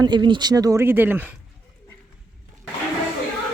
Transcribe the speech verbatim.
Evin içine doğru gidelim.